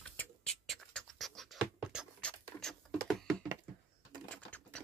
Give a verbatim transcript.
(no speech)